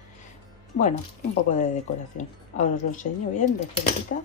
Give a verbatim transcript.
Bueno, un poco de decoración. Ahora os lo enseño bien de cerquita.